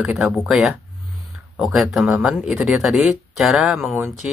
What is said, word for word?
Kita buka ya. Oke teman-teman, itu dia tadi cara mengunci